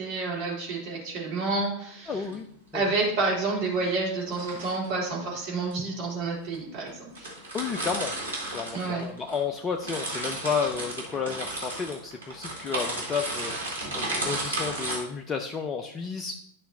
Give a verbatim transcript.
heu, là où tu étais actuellement, Ah oui, oui, clairement. avec par exemple des voyages de temps en temps, pas sans forcément vivre dans un autre pays, par exemple? Oui, oui, clairement. Clairement, clairement. Ouais. Bah, en soi, tu sais, on sait même pas, heu, de quoi l'avenir sera fait, donc c'est possible que, heu, mon taf, heu, choisissant de mutation en Suisse